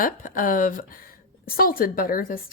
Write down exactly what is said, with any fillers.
cup of salted butter this